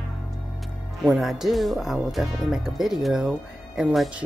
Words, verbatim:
When I do, I will definitely make a video and let you